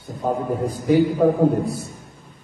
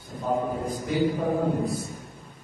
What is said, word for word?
Você fala de respeito para com Deus.